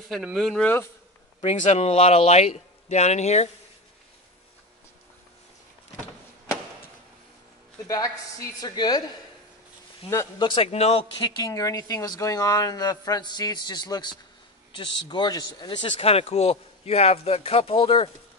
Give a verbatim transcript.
And a moonroof brings in a lot of light down in here. The back seats are good. No, looks like no kicking or anything was going on in the front seats. Just looks just gorgeous. And this is kind of cool. You have the cup holder